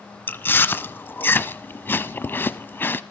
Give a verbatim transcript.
(no speech)